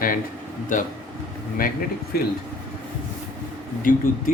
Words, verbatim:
and the magnetic field due to this